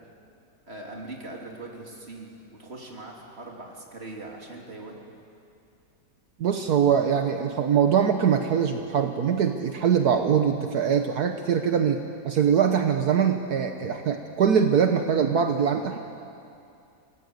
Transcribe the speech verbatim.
امريكا قادره تواجه الصين وتخش معاها في حرب عسكريه عشان تايوان؟ بص، هو يعني الح- الموضوع ممكن ما يتحلش بحرب، ممكن يتحل بعقود واتفاقات وحاجات كتيرة كده. من اصل دلوقتي احنا في زمن، آه، احنا كل البلاد محتاجة لبعض. دلوقتي